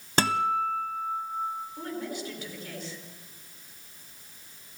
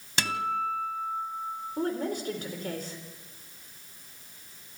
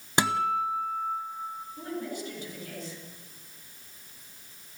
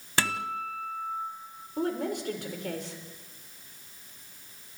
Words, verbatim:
Who administered to the case?